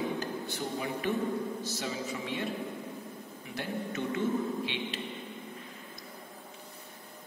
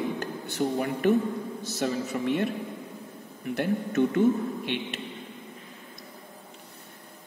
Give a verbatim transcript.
So one to seven from here, and then two to eight.